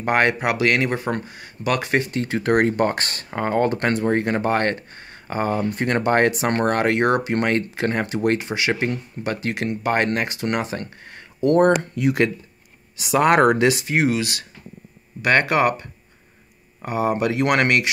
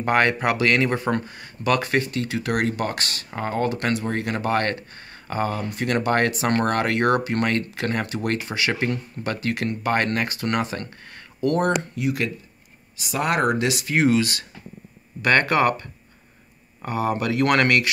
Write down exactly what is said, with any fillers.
buy it probably anywhere from buck fifty to thirty bucks. Uh, all depends where you're gonna buy it. Um, if you're gonna buy it somewhere out of Europe, you might gonna have to wait for shipping, but you can buy it next to nothing. Or you could solder this fuse back up, uh, but you want to make